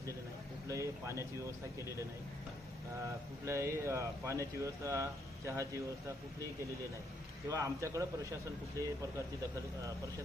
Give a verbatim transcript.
केलेलं नाही, कुठलंही पाण्याची व्यवस्था केलेली नाही, कुठल्याही पाण्याची व्यवस्था, चहाची व्यवस्था कुठलीही केलेली नाही किंवा आमच्याकडं प्रशासन कुठल्याही प्रकारची दखल प्रशासन